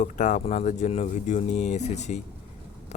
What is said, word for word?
একটা আপনাদের জন্য ভিডিও নিয়ে এসেছি।